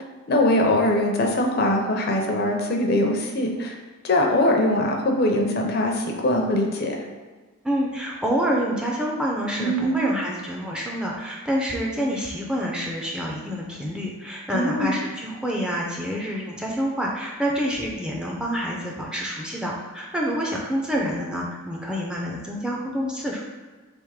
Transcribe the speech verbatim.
那我也偶尔用家乡话和孩子玩儿词语的游戏，这样偶尔用啊，会不会影响他习惯和理解？嗯，偶尔用家乡话呢，是不会让孩子觉得陌生的，但是建立习惯呢，是需要一定的频率。那哪怕哦，是聚会呀、节日用家乡话，那这是也能帮孩子保持熟悉的。那如果想更自然的呢，你可以慢慢的增加互动次数。